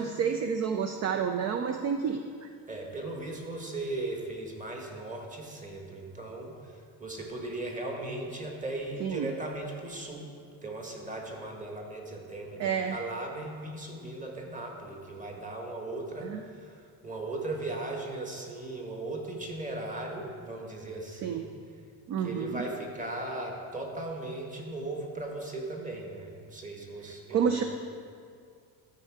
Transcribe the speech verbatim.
Não sei se eles vão gostar ou não, mas tem que ir. É, pelo visto você fez mais norte e centro, então você poderia realmente até ir Sim. diretamente para o sul. Tem uma cidade chamada La Mezzia-Terme é. Calabria e vir subindo até Nápoles, que vai dar uma outra, uma outra viagem assim, um outro itinerário, vamos dizer assim, Sim. Uhum. que ele vai ficar totalmente novo para você também. Não sei se você... Como chama?